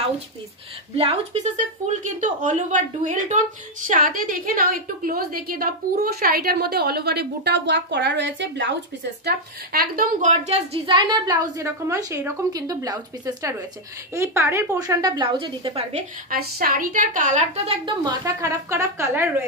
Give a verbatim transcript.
blouse piece blouse piece আছে ফুল কিন্তু all over dual tone সাথে দেখে নাও একটু ক্লোজ দেখিয়ে দাও পুরো শাড়িটার মধ্যে অল ওভারে বুটা ওয়ার্ক করা রয়েছে ব্লাউজ পিসেসটা একদম গর্জাস ডিজাইনার ব্লাউজ যেরকম হয় সেই রকম কিন্তু ব্লাউজ পিসেসটা রয়েছে এই পাড়ের পোর্শনটা ব্লাউজে দিতে পারবে আর শাড়িটার কালারটা তো একদম মাথা খারাপ খারাপ কালার রয়েছে